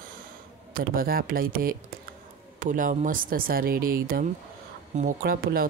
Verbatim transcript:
तर बघा आपला इथे पुलाव मस्त असा रेडी, एकदम मोकळा पुलाव